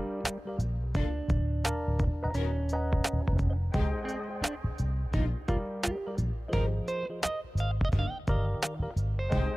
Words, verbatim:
(no speech)